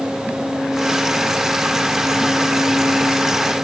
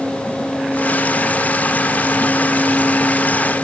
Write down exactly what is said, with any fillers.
(no speech)